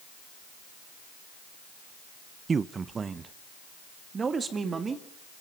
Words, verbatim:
Hugh complained. Notice me, Mummy.